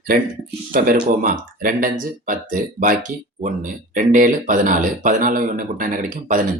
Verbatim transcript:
ரெண்டு இப்போ பெருக்குவோமா, ரெண்டு அஞ்சு பத்து, பாக்கி ஒன்று, ரெண்டு ஏழு பதினாலு, பதினாலு ஒன்று கூட்டினா என்ன கிடைக்கும், பதினஞ்சு.